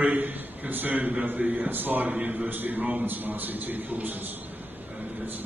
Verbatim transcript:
Very concerned about the uh, slide in university enrolments in I C T courses. Uh,